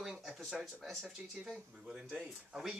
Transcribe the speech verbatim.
Episodes of S F G T V. We will indeed. And we